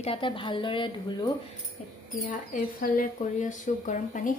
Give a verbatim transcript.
তাতে ভালদৰে ধুলো এতিয়া এফালে কৰি আছো গৰম পানী